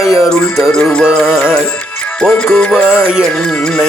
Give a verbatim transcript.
அருள் தருவாய் போக்குவாய் என்னை